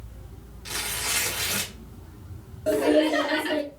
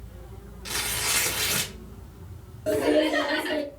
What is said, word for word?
(no speech)